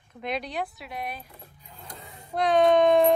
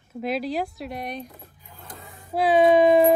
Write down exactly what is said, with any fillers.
compared to yesterday. Whoa!